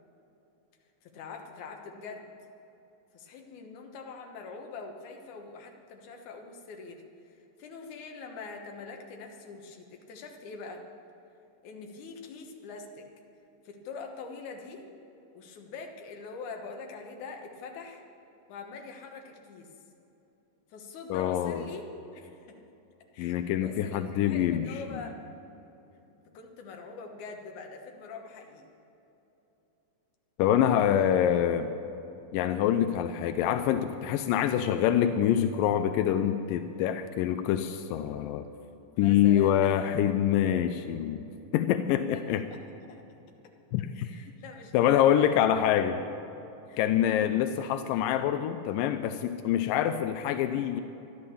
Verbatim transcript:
فترعبت اترعبت بجد. فصحيت من النوم طبعا مرعوبه وخايفه وحتى مش عارفه اقوم السرير. فين وفين لما تملكت نفسي ومشيت اكتشفت ايه بقى؟ ان في كيس بلاستيك في الطرقه الطويله دي، والشباك اللي هو بقولك عليه ده اتفتح وعمال يحرك الكيس. فالصوت ده وصل لي ان كان في وصل حد لي ان هو بيمشي. بقى كنت مرعوبه بجد بقى، ده فيلم رعب حقيقي. طب انا ه... يعني هقول لك على حاجه. عارفه انت كنت حاسس ان عايز اشغل لك ميوزك رعب كده وانت بتحكي القصه. في مثلا واحد ماشي. لا مش طب انا هقول لك للدرجه على دي. حاجه. كان لسه حاصله معايا برضو، تمام، بس مش عارف الحاجه دي